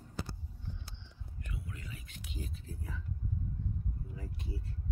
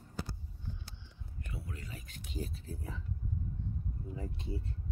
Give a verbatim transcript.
Somebody likes cake, didn't you? You like cake?